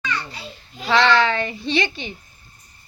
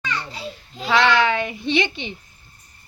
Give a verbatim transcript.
हाय ये की